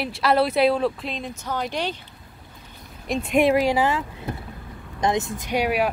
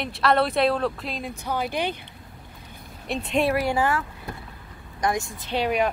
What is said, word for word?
Inch alloys, they all look clean and tidy. Interior now. Now this interior